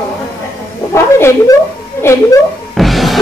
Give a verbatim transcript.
Khóa cái đèn đi luôn, đèn đi luôn.